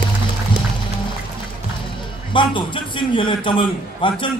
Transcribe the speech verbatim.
Ban tổ chức xin nhiệt liệt chào mừng và trân